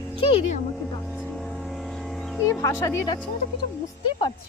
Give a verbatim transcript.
কি রে আমাকে ডাকছে, কি ভাষা দিয়ে ডাকছে আমি তো কিছু বুঝতেই পারছি